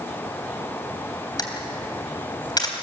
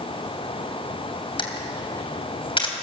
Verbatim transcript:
(no speech)